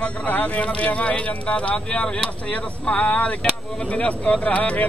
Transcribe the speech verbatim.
जनता